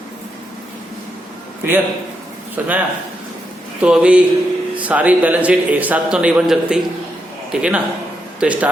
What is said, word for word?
Clear, समझ में आया? तो अभी सारी बैलेंस शीट एक साथ तो नहीं बन सकती, ठीक है ना, तो स्टार्ट